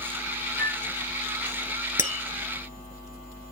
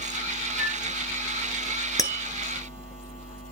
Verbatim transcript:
(no speech)